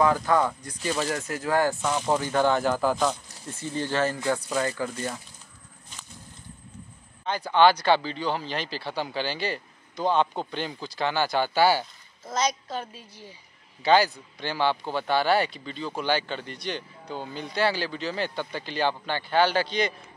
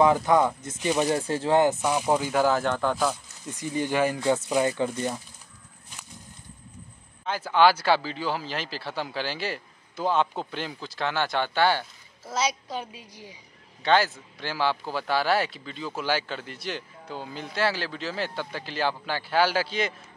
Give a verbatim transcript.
बार था जिसके वजह से जो है सांप और इधर आ जाता था, इसीलिए जो है इनको स्प्रे कर दिया। आज आज का वीडियो हम यहीं पे ख़त्म करेंगे। तो आपको प्रेम कुछ कहना चाहता है? लाइक कर दीजिए। गाइज प्रेम आपको बता रहा है कि वीडियो को लाइक कर दीजिए। तो मिलते हैं अगले वीडियो में, तब तक के लिए आप अपना ख्याल रखिए।